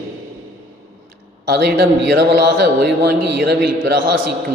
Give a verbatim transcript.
அதனிடம் இரவலாக ஒளிவாங்கி இரவில் பிரகாசிக்கும்